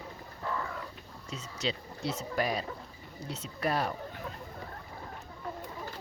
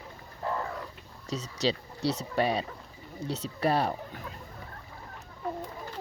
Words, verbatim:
ยี่สิบเจ็ด ยี่สิบแปด ยี่สิบเก้า